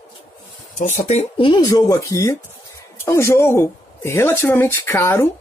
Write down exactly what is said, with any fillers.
Então só tem um jogo aqui. É um jogo relativamente caro,